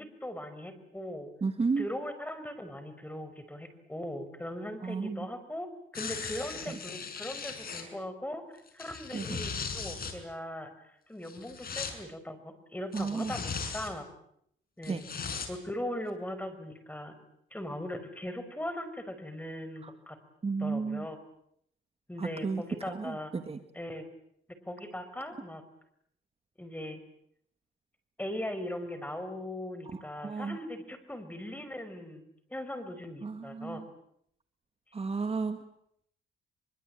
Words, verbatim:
도 많이 했고 음흠. 들어올 사람들도 많이 들어오기도 했고 그런 상태이기도 어. 하고 근데 그런데 불 그런데도 불구하고 사람들이 네. 이쪽 업계가 좀 연봉도 세고 이러다고 이렇다고 하다 어. 보니까 네. 네 더 들어오려고 하다 보니까 좀 아무래도 계속 포화 상태가 되는 것 음. 같더라고요. 아 근데 그렇겠죠. 거기다가 네네. 예 근데 거기다가 막 인제 에이아이 이런 게 나오니까 어. 사람들이 쪼끔 밀리는 현상도 좀 아. 있어요. 아.